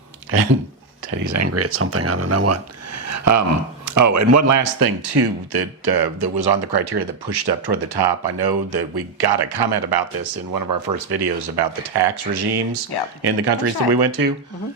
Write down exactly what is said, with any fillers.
And Teddy's angry at something, I don't know what. Um, oh, and one last thing too that uh, that was on the criteria that pushed up toward the top. I know that we got a comment about this in one of our first videos about the tax regimes yep. in the countries That's right. that we went to. Mm-hmm.